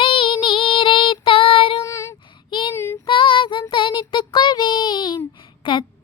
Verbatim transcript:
நீரை தாரும் என் தாகம் தனித்துக் கொள்வேன்.